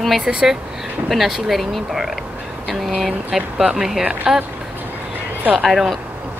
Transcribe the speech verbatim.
my sister, but now she's letting me borrow it. And then I bought my hair up so I don't